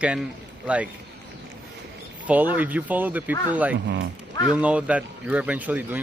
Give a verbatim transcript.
can like follow, if you follow the people, like mm-hmm. you'll know that you're eventually doing